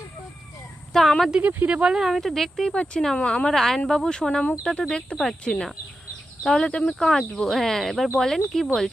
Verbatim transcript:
তা আমার দিকে ফিরে বলেন, আমি তো দেখতেই পাচ্ছি না, আমার আয়নবাবু সোনা মুখটা তো দেখতে পাচ্ছি না, তাহলে তো আমি কাঁদবো। হ্যাঁ, এবার বলেন কি বলছেন।